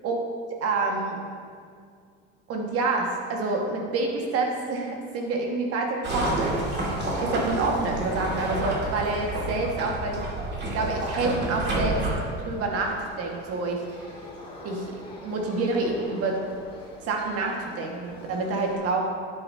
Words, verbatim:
Und, ähm, und ja, s also mit Baby Steps sind wir irgendwie weitergekommen. Ist ja nicht offen darüber sagen, also, weil er jetzt selbst auch mit ich glaube, ich helfe ihm auch selbst drüber nachzudenken. So, ich ich motiviere ihn, über Sachen nachzudenken, damit er halt glaubt